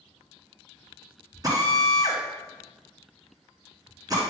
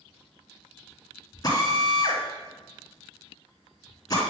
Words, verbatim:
(no speech)